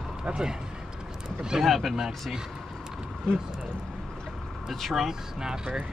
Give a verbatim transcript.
That's a... What happened, Maxie? The trunk snapper.